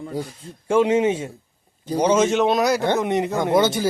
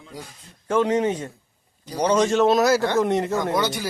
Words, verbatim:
কেউ নিয়ে নিয়েছে, বড় হয়েছিল মনে হয়, এটা কেউ নিয়ে কেউ বড় ছিল।